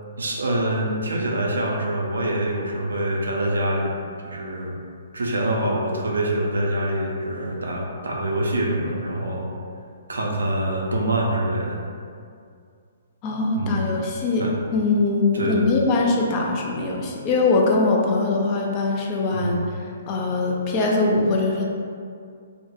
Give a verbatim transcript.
是嗯，听起来像是我也有时会宅在家里，就是之前的话，我特别喜欢在家里就是打打个游戏什么的，然后看看动漫之类的。哦，打游嗯，对，戏，嗯，你对。们一般是打什么游戏？因为我跟我朋友的话，一般是玩呃 P S 五或者是